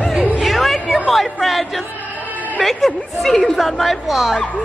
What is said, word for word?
You and your boyfriend just making scenes on my vlog.